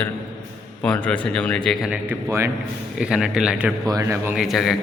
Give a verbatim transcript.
point রয়েছে, যেমন এই যে এখানে একটি পয়েন্ট, এখানে একটি লাইটের পয়েন্ট এবং এই জায়গায়